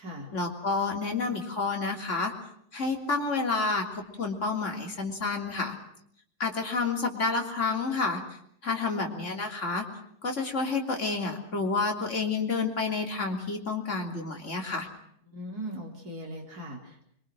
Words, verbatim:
ค่ะแล้วก็แนะนำอีกข้อนะคะให้ตั้งเวลาทบทวนเป้าหมายสั้นๆค่ะอาจจะทำสัปดาห์ละครั้งค่ะถ้าทำแบบเนี้ยนะคะก็จะช่วยให้ตัวเองอะรู้ว่าตัวเองยังเดินไปในทางที่ต้องการอยู่ไหมอะค่ะ อืมโอเคเลยค่ะ